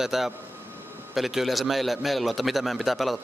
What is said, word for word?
Tämä pelityyli ja se meille, meille luo, että mitä meidän pitää pelata